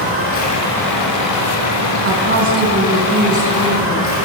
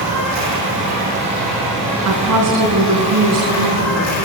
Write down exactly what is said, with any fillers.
A positive reviews